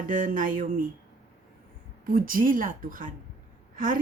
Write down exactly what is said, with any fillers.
Naomi. Pujilah Tuhan. Hari